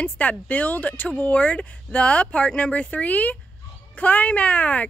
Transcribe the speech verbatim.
that build toward the part number three, climax.